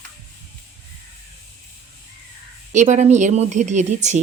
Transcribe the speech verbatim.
এবার আমি এর মধ্যে দিয়ে দিচ্ছি